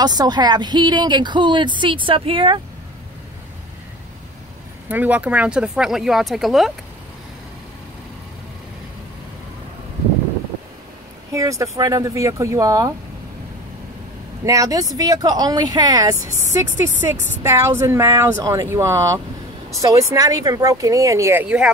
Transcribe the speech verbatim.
Also have heating and cooling seats up here. Let me walk around to the front, let you all take a look. Here's the front of the vehicle, you all. Now this vehicle only has sixty-six thousand miles on it, you all. So it's not even broken in yet. You have